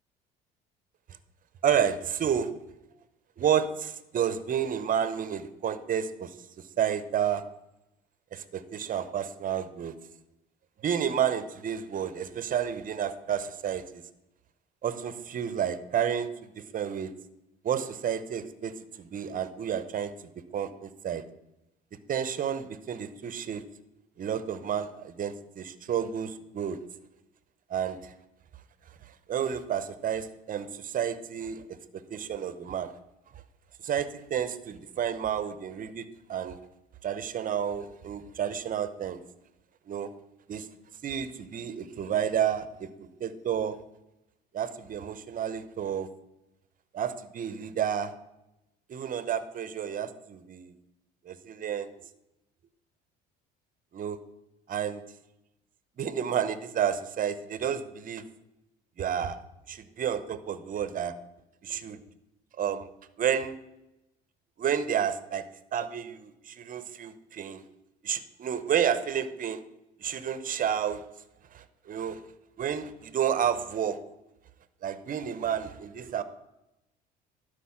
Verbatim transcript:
All right. So, what does being a man mean in the context of societal expectation and personal growth? Being a man in today's world, especially within African societies, often feels like carrying two different weights: what society expects you to be and who you are trying to become inside. The tension between the two shapes a lot of man identity, struggles, growth, and when we look at society, um, society expectation of the man, society tends to define manhood in rigid and traditional in traditional terms. You know, they see you to be a provider, a protector. You have to be emotionally tough. You have to be a leader. Even under pressure, you have to be resilient. You know, and being a man in this our society, they just believe you are should be on top of the world. That you should um when when they are like stabbing you, you shouldn't feel pain. You should no when you are feeling pain, you shouldn't shout. You know, when you don't have work, like being a man in this our